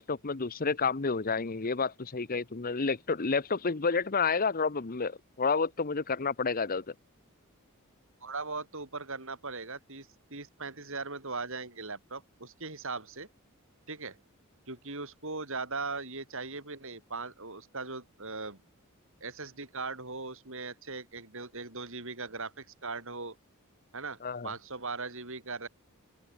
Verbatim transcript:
Laptop में दूसरे काम भी हो जाएंगे, ये बात तो सही कही तुमने। लैपटॉप लैपटॉप इस बजट में आएगा? थोड़ा थोड़ा बहुत तो मुझे करना पड़ेगा इधर उधर। थोड़ा बहुत तो ऊपर करना पड़ेगा, तीस तीस पैंतीस हजार में तो आ जाएंगे लैपटॉप उसके हिसाब से। ठीक है, क्योंकि उसको ज्यादा ये चाहिए भी नहीं, पाँच उसका जो एस एस डी कार्ड हो उसमें अच्छे, एक एक, दो, एक दो जीबी का ग्राफिक्स कार्ड हो, है ना, हाँ हाँ। पाँच सौ बारह जीबी का